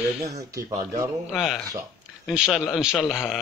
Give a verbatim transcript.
Kayaknya Ki Pagar. Nah, insya Allah, insya Allah.